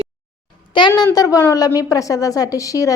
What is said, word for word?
त्यानंतर बनवला मी प्रसादासाठी शिरा.